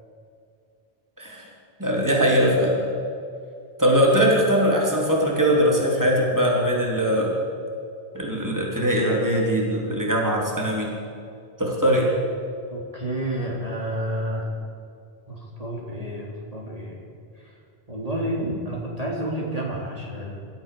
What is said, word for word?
آه، دي حقيقة فعلا. طب لو قلت لك اختار احسن فترة كده دراسية في حياتك بقى ما بين ال- ال- الابتدائي، الاعدادي، الجامعة، الثانوي، تختار ايه؟ اوكي. آه اختار ايه اختار ايه والله انا كنت عايز اقول الجامعة عشان